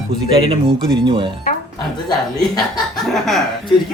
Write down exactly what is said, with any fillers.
പുസിക്കാരിന്റെ മൂക്ക് തിരിഞ്ഞു പോയാ. അടുത്ത ചാർലി.